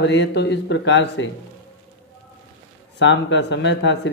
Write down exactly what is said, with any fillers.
और ये तो इस प्रकार से शाम का समय था। श्री